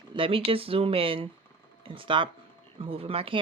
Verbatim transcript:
let me just zoom in and stop moving my camera.